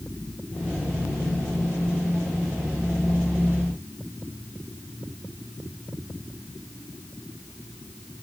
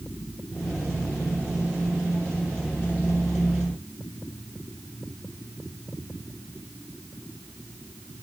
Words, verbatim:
(no speech)